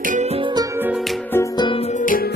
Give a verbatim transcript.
(no speech)